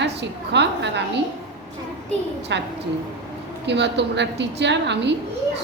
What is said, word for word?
শিক্ষক আর আমি ছাত্রী, কিংবা তোমরা টিচার, আমি